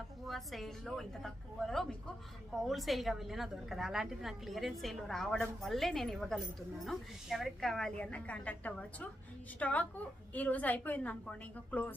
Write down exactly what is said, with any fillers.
తక్కువ సేల్లో ఇంత తక్కువలో మీకు హోల్సేల్గా వెళ్ళినా దొరకదు. అలాంటిది నాకు క్లియరెన్స్ సేల్ రావడం వల్లే నేను ఇవ్వగలుగుతున్నాను. ఎవరికి కావాలి అన్న కాంటాక్ట్ అవ్వచ్చు. స్టాకు ఈరోజు అయిపోయింది అనుకోండి, ఇంకా క్లోజ్